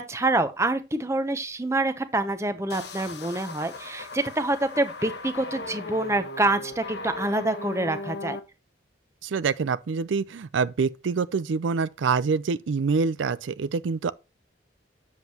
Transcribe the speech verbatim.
ছাড়াও আর কি ধরনের সীমারেখা টানা যায় বলে আপনার মনে হয়? যেটাতে হয়তো আপনার ব্যক্তিগত জীবন আর কাজটাকে একটু আলাদা করে রাখা যায়? আসলে দেখেন আপনি যদি আ ব্যক্তিগত জীবন আর কাজের যে ইমেইলটা আছে এটা কিন্তু